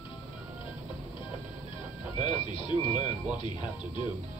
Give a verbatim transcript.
Percy soon learned what he had to do.